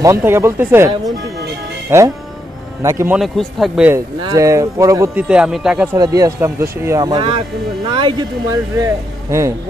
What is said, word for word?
মন থেকে বলতেছেন? হ্যাঁ, নাকি মনে খুশ থাকবে যে পরবর্তীতে আমি টাকা ছাড়া দিয়ে আসলাম তো সেই আমার না, এই যে তোমার হ্যাঁ